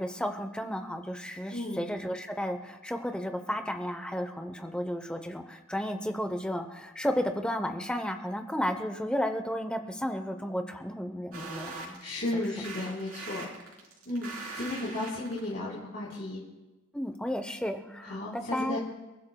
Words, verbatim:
孝顺真的哈，就是随着这个社代的社会的这个发展呀，还有很很多就是说这种专业机构的这种设备的不断完善呀，好像更来就是说越来越多，应该不像就是说中国传统人民那样孝顺。是是的，没错。嗯，今天很高兴跟你聊这个话题。嗯，我也是。好，拜拜。下次再